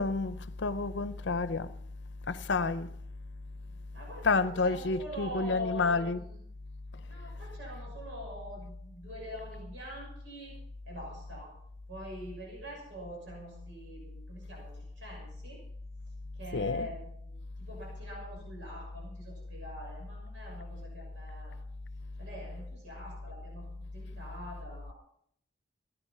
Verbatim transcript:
tutta contraria, assai, tanto ai circhi con gli animali. Qua c'erano solo due leoni bianchi e basta. Poi per il resto c'erano sti, come si chiamano, circensi, Sì. che mh, tipo pattinavano sull'acqua, non ti so spiegare, ma non è una cosa che a me... Cioè lei era entusiasta, l'abbiamo tentata,